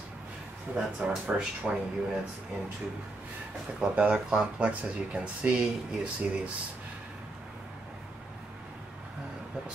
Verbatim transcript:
So that's our first twenty units into the glabellar complex. As you can see, you see these